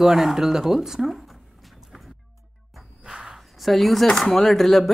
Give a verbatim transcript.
Go on and drill the holes now. So I'll use a smaller driller bit.